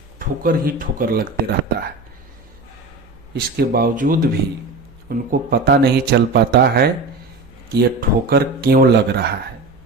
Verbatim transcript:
ठोकर ही ठोकर लगते रहता है। इसके बावजूद भी उनको पता नहीं चल पाता है कि ये ठोकर क्यों लग रहा है।